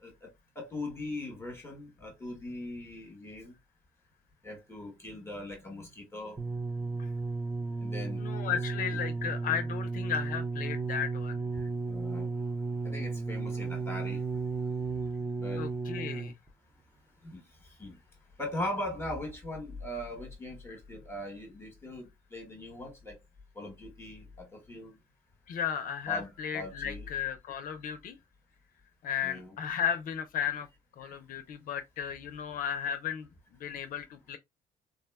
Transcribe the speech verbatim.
a, a two D version, a two D game. You have to kill the like a mosquito, and then No, actually, like uh, I don't think I have played that one. uh, I think it's famous in Atari. But Okay. but how about now? Which one? Uh, which games are still? Uh, you, do you still play the new ones like Call of Duty, Battlefield, Yeah, I have Pub, played like PUBG? uh, Call of Duty, and Mm. I have been a fan of Call of Duty, but uh, you know, I haven't been able to play